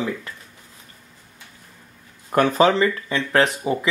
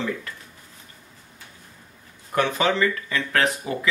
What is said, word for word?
it. Confirm it and press OK.